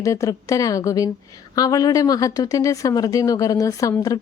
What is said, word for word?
ഇത് തൃപ്തരാകുവിൻ. അവളുടെ മഹത്വത്തിന്റെ സമൃദ്ധി നുകർന്ന് സംതൃപ്തി